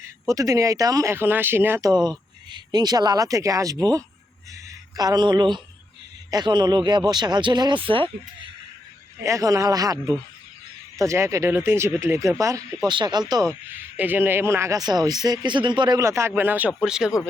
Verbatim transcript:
প্রতিদিনই আইতাম, এখন আসি না। তো ইনশাল্লাহ আলা থেকে আসবো, কারণ হলো এখন হলো গিয়ে বর্ষাকাল চলে গেছে, এখন আলা হাঁটবো। তো যাই হোক, এটা হলো তিনশো ফিট লেকের পার, বর্ষাকাল তো এই জন্য এমন আগাছা হয়েছে, কিছুদিন পরে এগুলো থাকবে না, সব পরিষ্কার করবে।